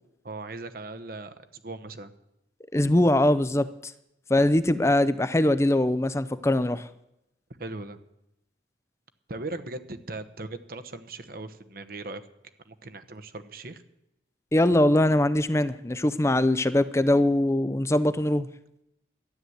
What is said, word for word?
اه، عايزك على الاقل اسبوع مثلا. اسبوع، اه بالظبط. فدي تبقى تبقى حلوه دي لو مثلا فكرنا نروح. حلو ده. طب ايه رايك بجد، انت انت بجد طلعت شرم الشيخ اول في دماغي، ايه رايك ممكن نعتمد شرم الشيخ؟ يلا والله انا ما عنديش مانع، نشوف مع الشباب كده و- ونظبط ونروح.